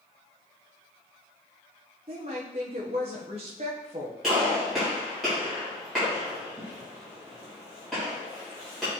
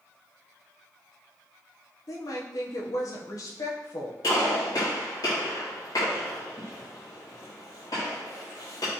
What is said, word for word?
They might think it wasn't respectful.